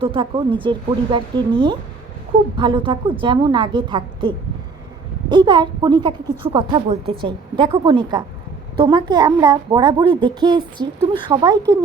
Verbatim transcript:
থাকো, নিজের পরিবারকে নিয়ে খুব ভালো থাকো, যেমন আগে থাকতে। এইবার কণিকাকে কিছু কথা বলতে চাই। দেখো কণিকা, তোমাকে আমরা বরাবরই দেখে এসেছি তুমি সবাইকে